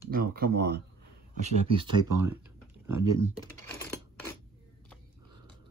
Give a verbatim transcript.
No, come on. I should have a piece of tape on it. I didn't.